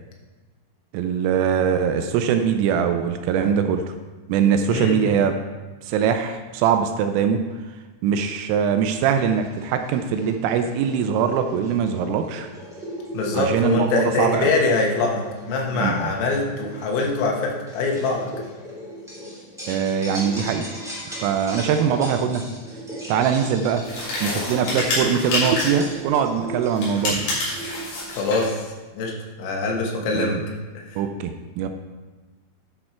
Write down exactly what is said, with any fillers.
ال- السوشيال ميديا او الكلام ده كله، لان السوشيال ميديا هي سلاح صعب استخدامه، مش مش سهل انك تتحكم في اللي انت عايز ايه اللي يظهر لك وايه اللي ما يظهرلكش، بالظبط. عشان هو انت الموضوع ده انت صعب قوي. اجباري هيطلع لك مهما امم عملت وحاولت وعفرت هيطلع لك. آه يعني دي حقيقة. فانا شايف الموضوع هياخدنا، تعالى ننزل بقى نشوف لنا بلاتفورم كده نقعد فيها ونقعد نتكلم عن الموضوع ده. خلاص قشطة، هلبس واكلمك. اوكي يلا.